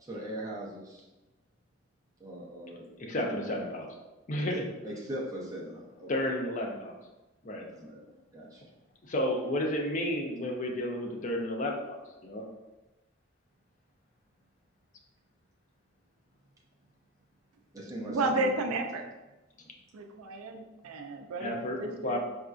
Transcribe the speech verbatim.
So the air houses, or except for the seven thousand. Except for seven thousand. Third and eleven thousand. Right. Gotcha. So what does it mean when we're dealing with the third and eleven thousand? You know? Well, there's some effort required and effort required.